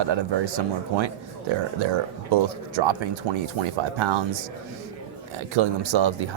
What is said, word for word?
at a very similar point. They're they're both dropping twenty, twenty-five pounds, uh, killing themselves,